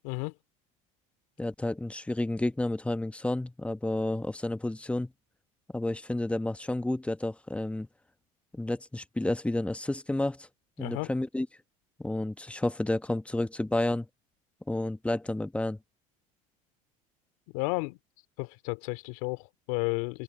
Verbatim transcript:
Mhm. Der hat halt 'n schwierigen Gegner mit Heung-min Son, aber auf seiner Position. Aber ich finde, der macht's schon gut. Der hat auch, ähm, im letzten Spiel erst wieder 'n Assist gemacht in der Aha. Premier League und ich hoffe, der kommt zurück zu Bayern und bleibt dann bei Bayern. Ja, hoffe ich tatsächlich auch, weil ich